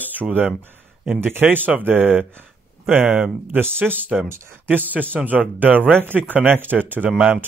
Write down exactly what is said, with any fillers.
through them. In the case of the um, the systems, these systems are directly connected to the mantle